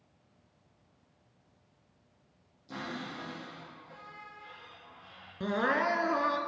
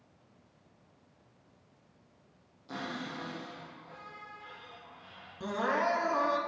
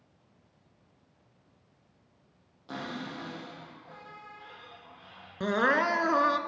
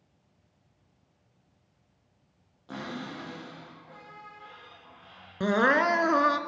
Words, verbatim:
(no speech)